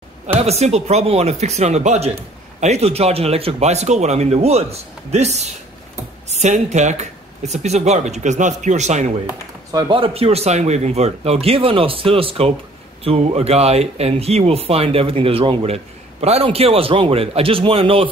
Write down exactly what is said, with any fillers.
I have a simple problem. I want to fix it on a budget. I need to charge an electric bicycle when I'm in the woods. This Sentech, it's a piece of garbage because it's not pure sine wave. So I bought a pure sine wave inverter. Now give an oscilloscope to a guy and he will find everything that's wrong with it. But I don't care what's wrong with it. I just want to know if